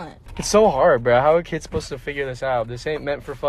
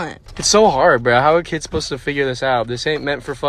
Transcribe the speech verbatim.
It's so hard, bro. How are kids supposed to figure this out? This ain't meant for fun.